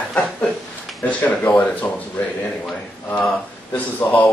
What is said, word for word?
It's going to go at its own rate anyway. Uh, this is the hallway.